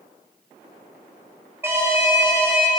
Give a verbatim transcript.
(no speech)